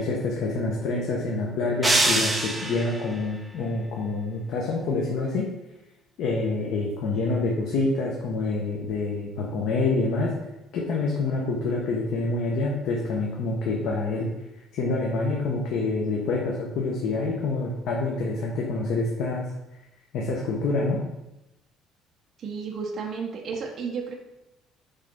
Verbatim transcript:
Estas que hacen las trenzas en la playa y las que llevan como un, como un tazón, por decirlo así, eh, eh, con llenos de cositas, como de, de para comer y demás, que también es como una cultura que se tiene muy allá. Entonces también como que para él, siendo Alemania, como que le puede causar curiosidad y como algo interesante conocer estas, estas culturas, ¿no? Sí, justamente eso, y yo creo